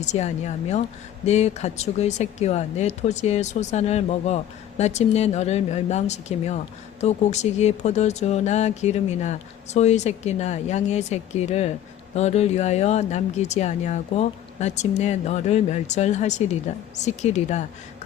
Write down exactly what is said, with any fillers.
지 아니하며 네 가축의 새끼와 내 토지의 소산을 먹어 마침내 너를 멸망시키며 또 곡식이 포도주나 기름이나 소의 새끼나 양의 새끼를 너를 위하여 남기지 아니하고 마침내 너를 멸절하시리라 시키리라.